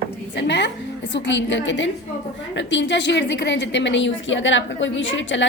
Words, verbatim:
चल मैं इसको क्लीन करके दें, तीन चार शेड दिख रहे हैं जितने मैंने यूज़ किया। अगर आपका कोई भी शेड चला